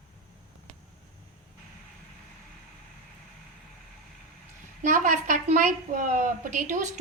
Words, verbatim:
Now I've cut my uh, potatoes